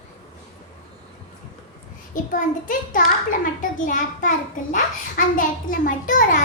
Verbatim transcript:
இப்போ வந்துட்டு டாப்ல மட்டும் கிளாப்பா இருக்குல்ல, அந்த இடத்துல மட்டும் ஒரு